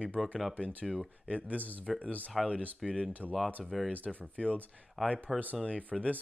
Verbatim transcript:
be broken up into, it, this is this is highly disputed, into lots of various different fields. I personally, for this